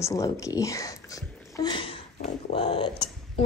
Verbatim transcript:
Loki. Like, what?